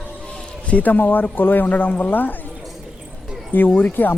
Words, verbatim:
సీతమ్మ వారు కొలువై ఉండడం వల్ల ఈ ఊరికి